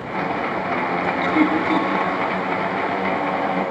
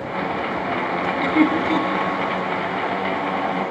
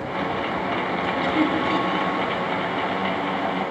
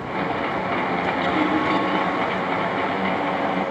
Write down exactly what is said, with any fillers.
(no speech)